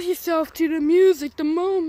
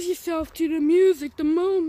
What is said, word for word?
yourself to the music the moment.